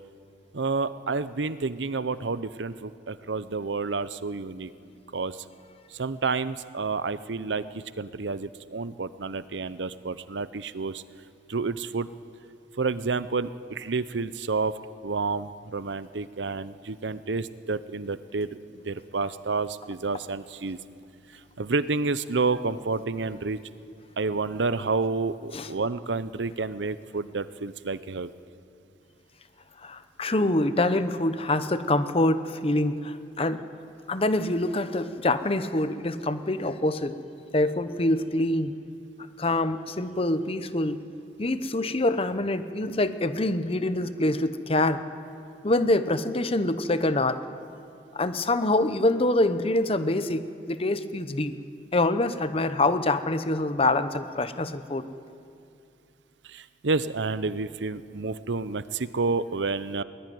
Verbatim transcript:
Uh, I've been thinking about how different food across the world are so unique because sometimes uh, I feel like each country has its own personality and those personality shows through its food. For example, Italy feels soft, warm, romantic, and you can taste that in the their, their pastas, pizzas, and cheese. Everything is slow, comforting, and rich. I wonder how one country can make food that feels like a hug. True, Italian food has that comfort feeling, and and then if you look at the Japanese food, it is complete opposite. Their food feels clean, calm, simple, peaceful. You eat sushi or ramen, it feels like every ingredient is placed with care. Even their presentation looks like an art. And somehow, even though the ingredients are basic, the taste feels deep. I always admire how Japanese uses balance and freshness in food. Yes, and if we move to Mexico, when